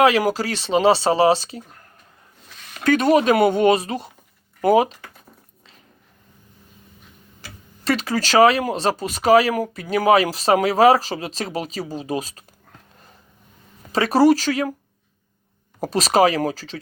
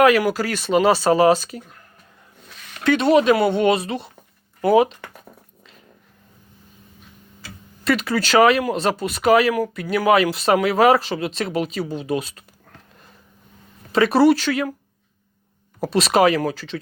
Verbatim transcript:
Ставимо крісло на салазки, підводимо воздух, от, підключаємо, запускаємо, піднімаємо в самий верх, щоб до цих болтів був доступ. Прикручуємо, опускаємо чуть-чуть